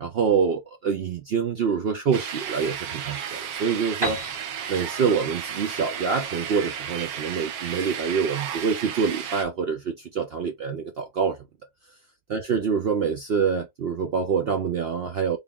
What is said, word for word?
然后，呃，已经就是说受洗了，也是很长时间了。所以就是说，每次我们自己小家庭过的时候呢，可能每每礼拜日我们不会去做礼拜，或者是去教堂里边那个祷告什么的。但是就是说每次就是说包括我丈母娘，还有